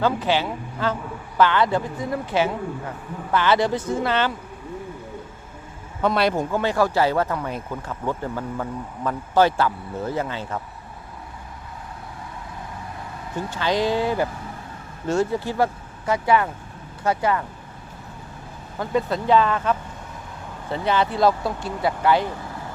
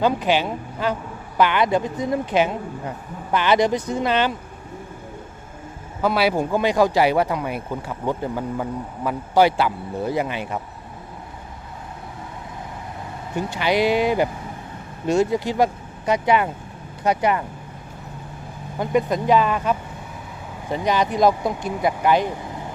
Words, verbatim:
น้ำแข็งอ่ะป๋าเดี๋ยวไปซื้อน้ำแข็งป๋าเดี๋ยวไปซื้อน้ำทำไมผมก็ไม่เข้าใจว่าทำไมคนขับรถเนี่ยมันมันมันต้อยต่ำหรือยังไงครับถึงใช้แบบหรือจะคิดว่าค่าจ้างค่าจ้างมันเป็นสัญญาครับสัญญาที่เราต้องกินจากไกด์